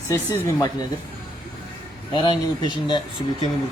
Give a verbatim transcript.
Sessiz bir makinedir. Herhangi bir peşinde sübükemi bir